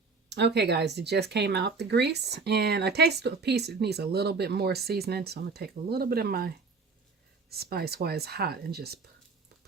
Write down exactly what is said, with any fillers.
Okay guys, it just came out the grease, and I tasted a piece. It needs a little bit more seasoning, so I'm gonna take a little bit of my spice while it's hot and just